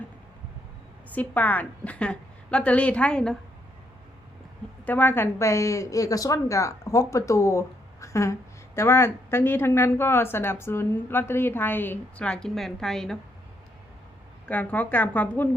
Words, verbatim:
สิบบาทลอตเตอรี่ไทยเนาะแต่ว่ากันไปเอกชนก็หกประตูแต่ว่าทั้งนี้ทั้งนั้นก็สนับสนุนลอตเตอรี่ไทยสลากกินแบ่งไทยเนาะก็ขอกราบขอบคุณ